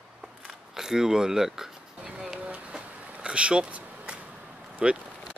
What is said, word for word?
Gruwelijk. Geshopt. Doei.